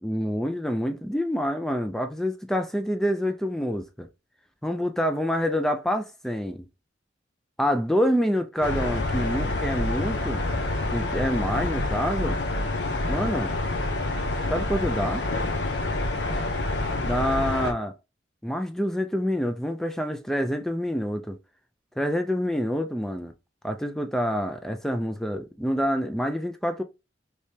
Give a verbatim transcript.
Muito, muito demais, mano. A pessoa escutar cento e dezoito músicas. Vamos botar, vamos arredondar para cem. A dois minutos cada um, que, mu- que é muito, que é mais no caso. Mano, sabe quanto dá? Dá mais de duzentos minutos. Vamos fechar nos trezentos minutos. trezentos minutos, mano. Pra tu escutar essas músicas, não dá mais de vinte e quatro.